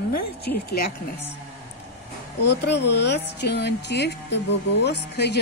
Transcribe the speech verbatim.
चिठ लेखनस ओत्र वस चन चिठ तो बह गोस खज